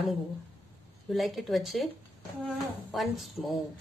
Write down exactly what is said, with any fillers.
Mango. You like it, Vachi? Mm. Once more.